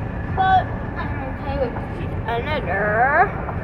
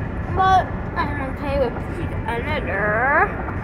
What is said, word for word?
But I'm gonna play with another